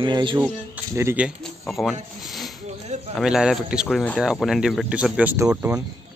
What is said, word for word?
আমি আহিছোঁ দেৰিকৈ অকণমান আমি লাহে লাহে প্ৰেক্টিছ কৰিম এতিয়া অপনেণ্ট টিম প্ৰেক্টিছত ব্যস্ত বৰ্তমান